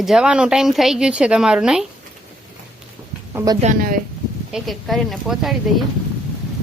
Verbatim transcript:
જવાનો ટાઈમ થઈ ગયો છે તમારો, નહીં? બધાને હવે એક એક કરીને પહોંચાડી દઈએ.